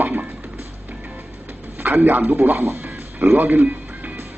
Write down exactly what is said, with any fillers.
رحمه، خلي عندكم رحمه. الراجل